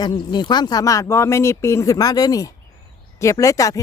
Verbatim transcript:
อันนี้ความสามารถบ่แม่นี่ปีนขึ้นมาเด้อนี่เก็บเลยจ้ะพี่